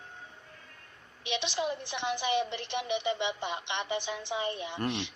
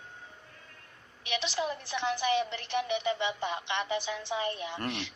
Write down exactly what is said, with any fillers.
Ya terus kalau misalkan saya berikan data Bapak ke atasan saya, hmm.